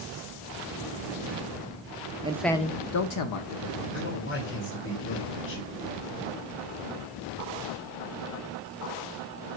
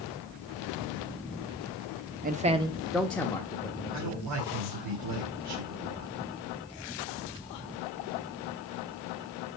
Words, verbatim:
And Fanny, don't tell Mark. I don't like him to be late.